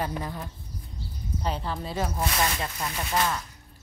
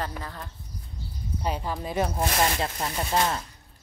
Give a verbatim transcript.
กันนะคะถ่ายทำในเรื่องของการจัดสรรตะกร้า